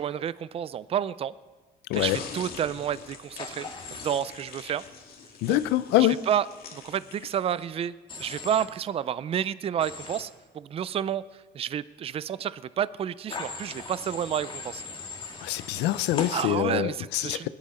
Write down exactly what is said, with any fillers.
une récompense dans pas longtemps. Et ouais. je vais totalement être déconcentré dans ce que je veux faire. D'accord. Ah je ouais. vais pas. Donc en fait, dès que ça va arriver, je vais pas l'impression d'avoir mérité ma récompense. Donc non seulement je vais, je vais sentir que je vais pas être productif, mais en plus je vais pas savourer ma récompense. C'est bizarre ça, ouais. Ah ouais, euh... mais c'est